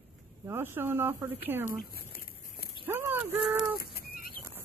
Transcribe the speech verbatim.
Y'all showing off for the camera. Come on, girls.